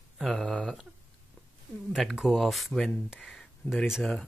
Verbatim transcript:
uh, that go off when there is a